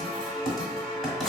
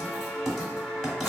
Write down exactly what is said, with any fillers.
(no speech)